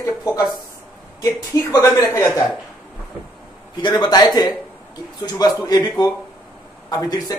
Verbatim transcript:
के फोकस के ठीक बगल में रखा जाता है। फिगर में बताए थे कि सूक्ष्म वस्तु एबी को अभिदृश्य